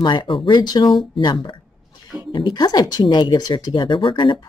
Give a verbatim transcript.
my original number. And because I have two negatives here together, we're going to